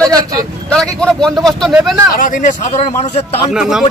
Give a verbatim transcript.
যাচ্ছে, তারা কি কোনো বন্দোবস্ত নেবে না? সারাদিনে সাধারণ মানুষের